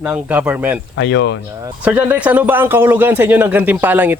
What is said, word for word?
ng government. Ayun. Yan. Sir John Rex, ano ba ang kahulugan sa inyo ng gantimpalang ito?